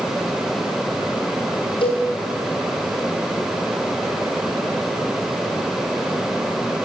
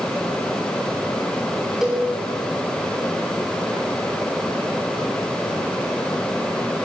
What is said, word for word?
(no speech)